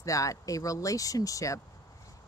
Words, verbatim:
that a relationship